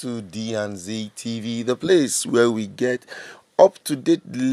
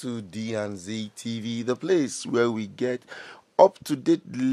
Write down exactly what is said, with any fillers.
to D and Z T V, the place where we get up-to-date